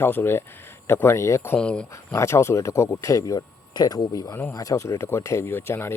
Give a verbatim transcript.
ချောက်ဆိုတဲ့တစ်ခွက်နေရခုံငါးချောက်ဆိုတဲ့တစ်ခွက်ကိုထည့်ပြီးတော့ထည့်ထိုးပြီးပါနော်ငါးချောက်ဆိုတဲ့တစ်ခွက်ထည့်ပြီးတော့ကျန်တာ